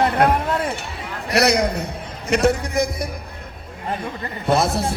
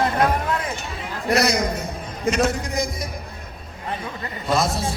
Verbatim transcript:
వాసన